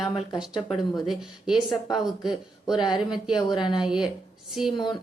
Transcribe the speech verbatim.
இல்லாமல் கஷ்டப்படும் போது ஏசப்பாவுக்கு ஒரு அரிமத்தியா ஊரானாய சீமோன்